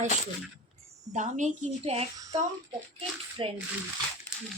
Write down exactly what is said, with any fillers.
আসুন, দামে কিন্তু একদম পকেট ফ্রেন্ডলি।